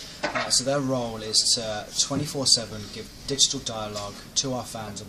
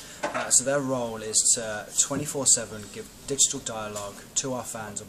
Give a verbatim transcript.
Uh, so their role is to twenty-four seven give digital dialogue to our fans